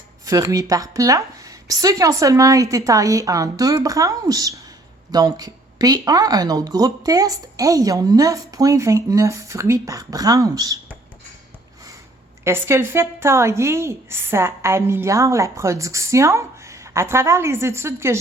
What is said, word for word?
fruits par plant. Puis ceux qui ont seulement été taillés en deux branches, donc P un, un autre groupe test, hey, ils ont neuf virgule vingt-neuf fruits par branche. Est-ce que le fait de tailler, ça améliore la production? À travers les études que j'ai